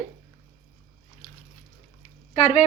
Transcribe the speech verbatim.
కరివే